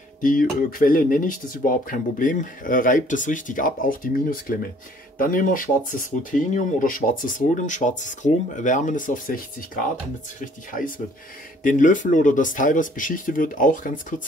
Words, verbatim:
Die äh, Quelle nenne ich, das ist überhaupt kein Problem. Äh, reibt es richtig ab, auch die Minusklemme. Dann immer schwarzes Ruthenium oder schwarzes Rhodium, schwarzes Chrom, erwärmen es auf sechzig Grad, damit es richtig heiß wird. Den Löffel oder das Teil, was beschichtet wird, auch ganz kurz